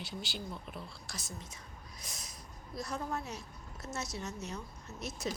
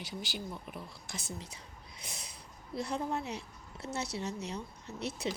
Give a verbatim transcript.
점심 먹으러 갔습니다. 하루 만에 끝나진 않네요. 한 이틀